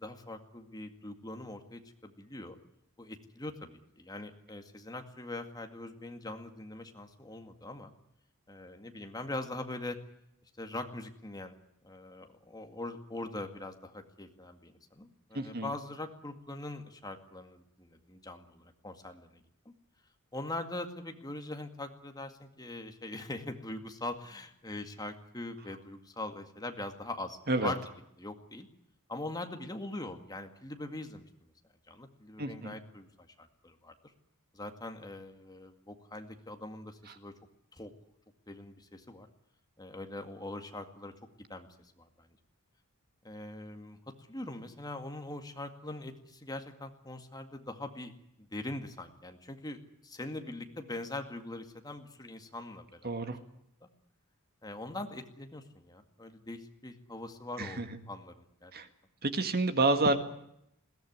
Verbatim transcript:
daha farklı bir duygulanım ortaya çıkabiliyor. Bu etkiliyor tabii ki. Yani, eee, Sezen Aksu'yu veya Ferdi Özbey'in canlı dinleme şansım olmadı ama, eee, ne bileyim, ben biraz daha böyle, işte, rock müzik dinleyen, eee, o or orada biraz daha keyiflenen bir insanım. Hı Eee, hı. bazı rock gruplarının şarkılarını dinledim canlı olarak, konserlerine gittim. Onlarda tabii görece, hani, takdir edersin ki şey, duygusal, eee, şarkı ve duygusal, böyle, şeyler biraz daha az. Yani, var Evet. tabii ki de, yok değil ama onlarda bile oluyor. Yani, Pilli Bebek'i izlemiştim mesela canlı. Pilli Hı Bebek'in hı. gayet duygusal şarkıları vardır. Zaten, eee, vokaldeki adamın da sesi, böyle, çok tok, çok derin bir sesi var. Eee, öyle o ağır şarkılara çok giden bir sesi var bence. Emm, hatırlıyorum mesela onun o şarkıların etkisi gerçekten konserde daha bir derindi sanki. Yani, çünkü seninle birlikte benzer duyguları hisseden bir sürü insanla Doğru. beraberiz o noktada. Eee, ondan da etkileniyorsun ya. Öyle değişik bir havası var o anların gerçekten. Peki şimdi bazı